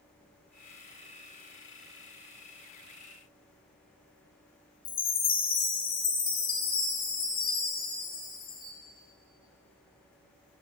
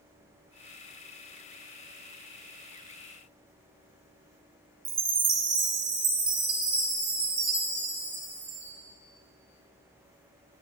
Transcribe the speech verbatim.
(no speech)